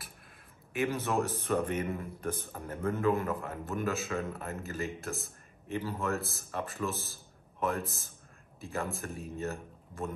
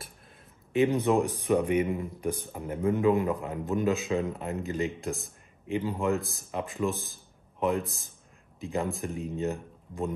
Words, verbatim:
Ebenso ist zu erwähnen, dass an der Mündung noch ein wunderschön eingelegtes Ebenholz-Abschlussholz die ganze Linie wunderbar